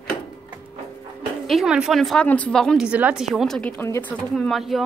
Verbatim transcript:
Ich und meine Freundin fragen uns, warum diese Leute hier runtergeht. Und jetzt versuchen wir mal hier